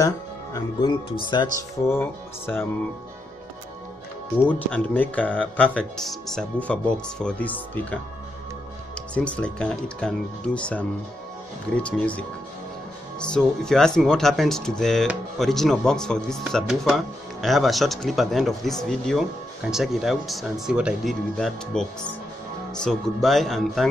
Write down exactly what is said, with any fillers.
I'm going to search for some wood and make a perfect subwoofer box for this speaker. Seems like uh, it can do some great music. So if you're asking what happened to the original box for this subwoofer, I have a short clip at the end of this video. You can check it out and see what I did with that box. So goodbye and thanks.